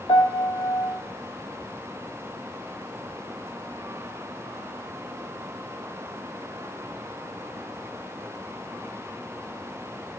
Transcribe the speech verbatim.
(no speech)